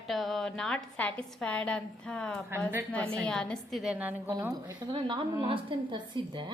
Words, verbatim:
Not satisfied ಅಂತ personally ಅನಿಸ್ತಿದೆ ನನಗೂ. ಯಾಕಂದ್ರೆ ನಾನು ಲಾಸ್ಟ್ ಟೈಮ್ ತರಿಸಿದ್ದೆ,